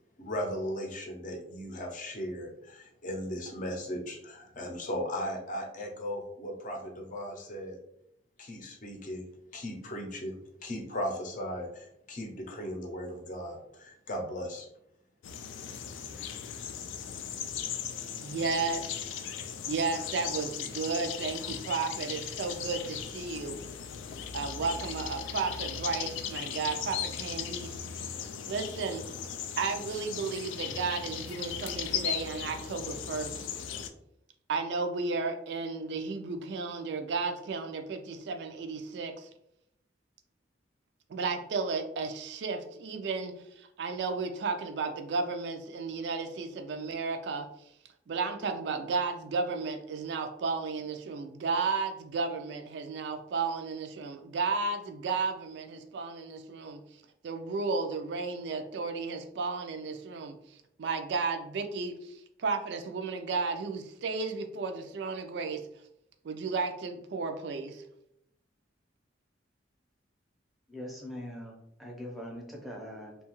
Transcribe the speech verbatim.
revelation that you have shared in this message. And so I, I echo what Prophet Devon said. Keep speaking, keep preaching, keep prophesying, keep decreeing the word of God. God bless. Yes, yes, that was good. Thank you, Prophet. It's so good to see you. Uh, welcome, uh, Prophet Bryce, my God, Prophet Candy. Listen, I really believe that God is doing something today on October first. I know we are in the Hebrew calendar, God's calendar, fifty-seven eighty-six. But I feel a, a shift. Even, I know we're talking about the governments in the United States of America, but I'm talking about God's government is now falling in this room. God's government has now fallen in this room. God's government has fallen in this room. The rule, the reign, the authority has fallen in this room. My God, Vicky, prophetess, woman of God, who stays before the throne of grace, would you like to pour, please? Yes, ma'am. I give honor to God.